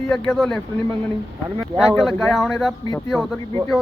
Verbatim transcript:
ਅੱਗੇ ਤੋਂ ਲਿਫਟ ਨਹੀਂ ਮੰਗਣੀ। ਮੈਂ ਲੱਗਾ ਹੁਣ ਇਹਦਾ ਪੀਤੀ ਉਧਰ ਕੀ ਪੀਤੀ